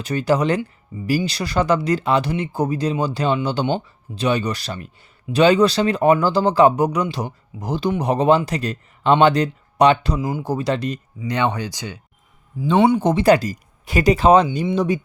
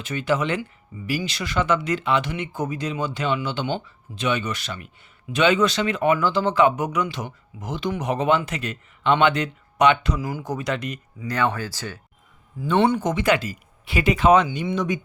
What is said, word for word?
রচয়িতা হলেন বিংশ শতাব্দীর আধুনিক কবিদের মধ্যে অন্যতম জয় গোস্বামী। জয় গোস্বামীর অন্যতম কাব্যগ্রন্থ ভুতুম ভগবান থেকে আমাদের পাঠ্য নুন কবিতাটি নেওয়া হয়েছে। নুন কবিতাটি খেটে খাওয়া নিম্নবিত্ত